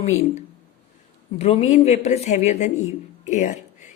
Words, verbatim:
Bromine. Bromine vapor is heavier than air.